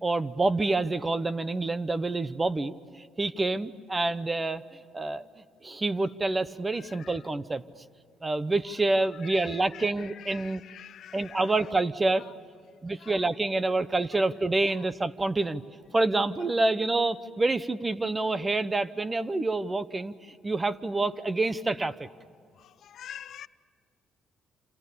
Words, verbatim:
or Bobby, as they call them in England, the village Bobby. He came and uh, uh, he would tell us very simple concepts, uh, which uh, we are lacking in in our culture, which we are lacking in our culture of today in the subcontinent. For example, uh, you know, very few people know here that whenever you are walking, you have to walk against the traffic.